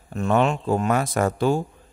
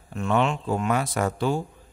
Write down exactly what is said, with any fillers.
nol koma satu